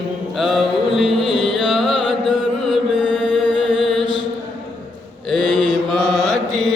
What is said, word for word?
আউলিয়া দরবেশ এই মাটি